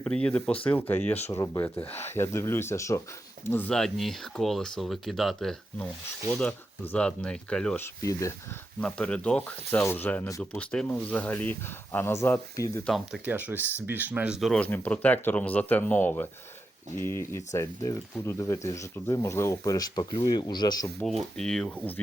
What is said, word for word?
Приїде посилка, є що робити. Я дивлюся, що заднє колесо викидати, ну, шкода, задній кальош піде напередок, це вже недопустимо взагалі, а назад піде там таке щось більш-менш з дорожнім протектором, зате нове. І, і це, буду дивитися вже туди, можливо перешпаклюю, уже щоб було і у